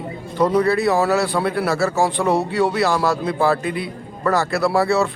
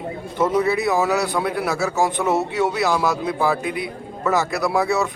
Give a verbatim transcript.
ਤੁਹਾਨੂੰ ਜਿਹੜੀ ਆਉਣ ਵਾਲੇ ਸਮੇਂ 'ਚ ਨਗਰ ਕੌਂਸਲ ਹੋਊਗੀ ਉਹ ਵੀ ਆਮ ਆਦਮੀ ਪਾਰਟੀ ਦੀ ਬਣਾ ਕੇ ਦੇਵਾਂਗੇ। ਔਰ